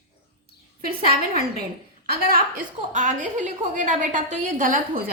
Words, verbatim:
फिर seven hundred. अगर आप इसको आगे से लिखोगे ना बेटा तो ये गलत हो जाएगा।